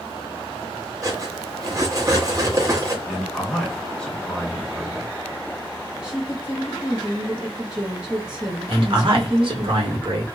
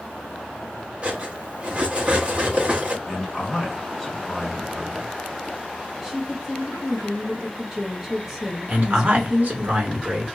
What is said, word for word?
And I supplying the clothing. And I supplying the grade.